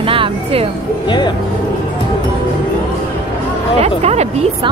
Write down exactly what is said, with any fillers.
Nam too. Yeah. That's gotta be something.